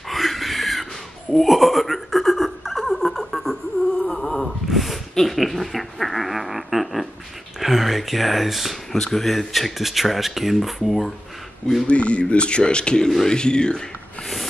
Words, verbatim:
I need water. Alright guys, let's go ahead and check this trash can before we leave. This trash can right here.